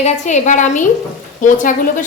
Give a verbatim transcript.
গেছে। এবার আমি মোচাগুলোকে